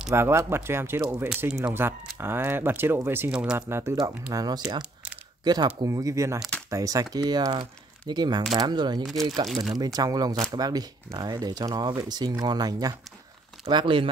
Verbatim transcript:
Và các bác bật cho em chế độ vệ sinh lồng giặt. Đấy, bật chế độ vệ sinh lồng giặt là tự động là nó sẽ kết hợp cùng với cái viên này tẩy sạch cái uh, những cái mảng bám rồi là những cái cặn bẩn ở bên trong cái lồng giặt các bác đi. Đấy, để cho nó vệ sinh ngon lành nhá. Các bác lên